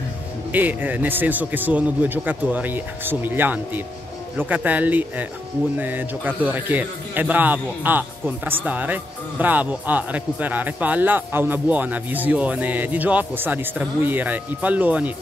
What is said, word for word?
e eh, nel senso che sono due giocatori somiglianti. Locatelli è un eh, giocatore che è bravo a contrastare, bravo a recuperare palla, ha una buona visione di gioco, sa distribuire i palloni,